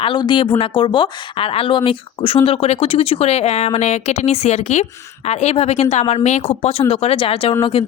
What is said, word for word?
আলু দিয়ে ভুনা করব। আর আলু আমি সুন্দর করে কুচি কুচি করে মানে কেটে নিছি আর কি। আর এইভাবে কিন্তু আমার মেয়ে খুব পছন্দ করে, যার জন্য কিন্তু